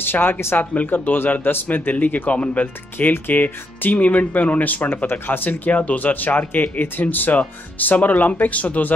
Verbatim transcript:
शाह के साथ मिलकर दो हज़ार दस में दिल्ली के कॉमनवेल्थ खेल के टीम इवेंट में उन्होंने स्वर्ण पदक हासिल किया। दो हज़ार चार के एथेंस समर ओलंपिक्स और दो हज़ार